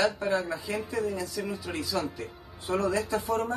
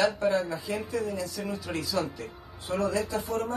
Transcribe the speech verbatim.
Para la gente deben ser nuestro horizonte. Solo de esta forma